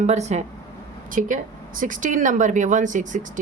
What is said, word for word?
Numbers हैं, ठीक है। सिक्सटीन नंबर भी है, वन सिक्स सिक्सटीन।